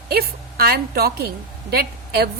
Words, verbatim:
If I am talking that every